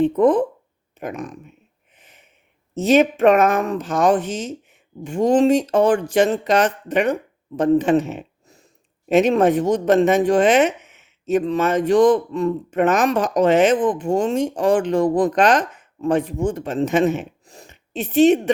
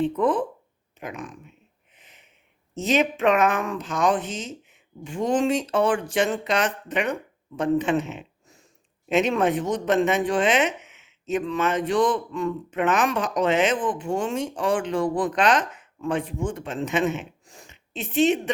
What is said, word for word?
को प्रणाम है। ये प्रणाम भाव ही भूमि और जन का दृढ़ बंधन है, यानी मजबूत बंधन जो है, ये जो प्रणाम भाव है वो भूमि और लोगों का मजबूत बंधन है। इसी